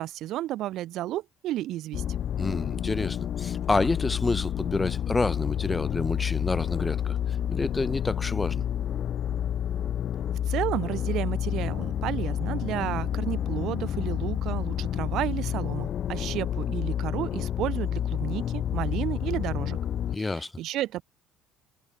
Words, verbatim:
раз в сезон добавлять золу или известь. М, интересно. А есть ли смысл подбирать разные материалы для мульчи на разных грядках? Или это не так уж и важно? В целом, разделяй материалы полезно. Для корнеплодов или лука лучше трава или солома, а щепу или кору используют для клубники, малины или дорожек. Ясно. Еще это